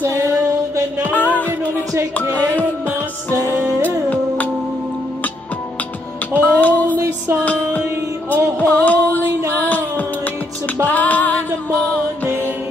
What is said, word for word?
And now you know me take care of myself. Holy sign, oh holy night, by the morning.